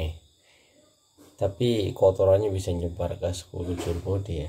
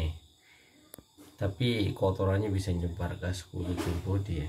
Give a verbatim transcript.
tapi kotorannya bisa nyebar ke sekujur body ya.